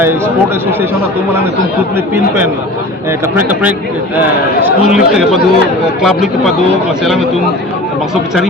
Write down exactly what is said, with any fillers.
sport association tumanang nagtungtut ni pinpen kaprek kaprek school league ke padu club league ke padu selang itu masuk cari